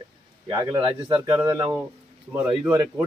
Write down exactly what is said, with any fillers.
ಈಗಾಗಲೇ ರಾಜ್ಯ ಸರ್ಕಾರದಲ್ಲಿ ನಾವು ಸುಮಾರು ಐದೂವರೆ ಕೋಟಿ